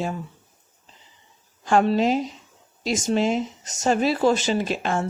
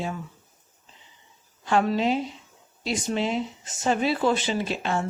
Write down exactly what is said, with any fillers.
हमने इसमें सभी क्वेश्चन के आंसर